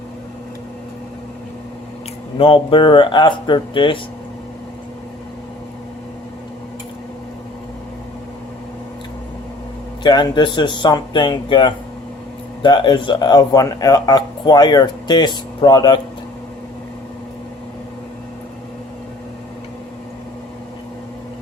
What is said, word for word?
No beer aftertaste. And this is something uh, that is of an uh, acquired taste product.